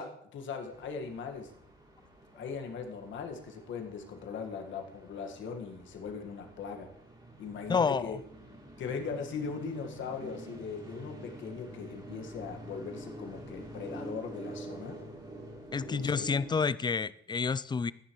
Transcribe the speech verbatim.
Tú sabes, hay animales, hay animales normales que se pueden descontrolar la, la población y se vuelven una plaga. Imagínate no. que, que vengan así de un dinosaurio, así de, de uno pequeño que empiece a volverse como que predador de la zona. Es que yo siento de que ellos tuvieron